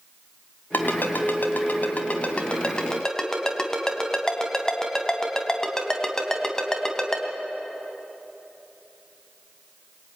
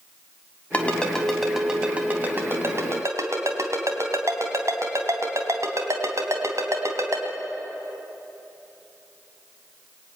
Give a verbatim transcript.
(no speech)